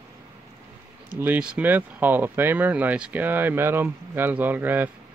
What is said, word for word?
Lee Smith, Hall of Famer, nice guy, met him, got his autograph.